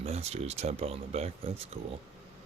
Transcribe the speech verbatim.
Master's tempo on the back, that's cool.